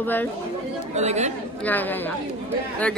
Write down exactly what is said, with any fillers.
Are they good? Yeah, yeah, yeah. They're good.